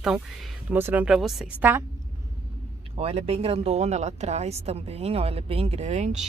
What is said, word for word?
Então, tô mostrando pra vocês, tá? Ó, ela é bem grandona lá atrás também, ó, ela é bem grande.